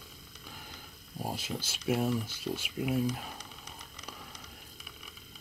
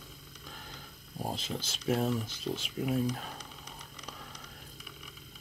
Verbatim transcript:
Watch that spin, still spinning.